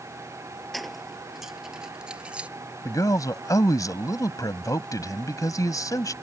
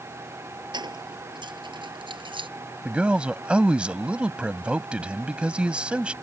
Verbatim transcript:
The girls are always a little provoked at him because he is so